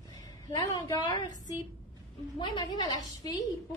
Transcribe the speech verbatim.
La longueur, c'est moins marqué à la cheville.